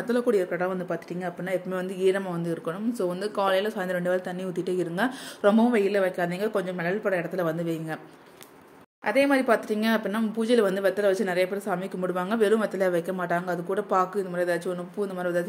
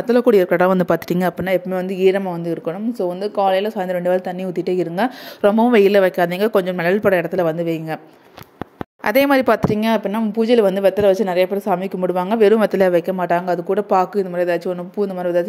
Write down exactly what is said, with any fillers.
வத்தலக்கூடிய இருக்கிற இடம் வந்து பார்த்துட்டிங்க அப்படின்னா எப்பவுமே வந்து ஈரமாக வந்து இருக்கணும். ஸோ வந்து காலையில் சாயந்தரம் ரெண்டு வேளை தண்ணி ஊற்றிட்டே இருங்க. ரொம்பவும் வெயிலில் வைக்காதீங்க, கொஞ்சம் நிழல் பட இடத்துல வந்து வைங்க. அதே மாதிரி பார்த்துட்டிங்க அப்படின்னா பூஜையில் வந்து வெத்தலை வச்சு நிறைய பேர் சாமி கும்பிடுவாங்க. வெறும் வெத்தலை வைக்க மாட்டாங்க, அது கூட பாக்கு இந்த மாதிரி ஏதாச்சும் ஒன்று பூ இந்த மாதிரி ஏதாச்சும்